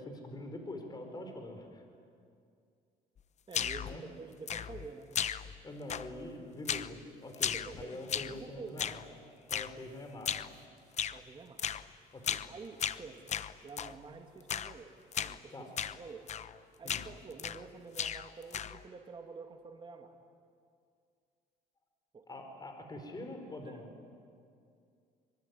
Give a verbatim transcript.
Fui descobrindo depois, porque ela tava te falando. É, eu não depois de tentar fazer, né? Não, aí, beleza. Ok, aí ela fez o canal. Ela fez na Yamaha. Ela fez na Yamaha. Ok. Aí, tem, lá na Yamaha eles fez o valor. Tá. Aí você falou, melhor como da Yamaha para ele, porque ele alterar o valor conforme da Yamaha. A, a, a Cristina ou a Débora?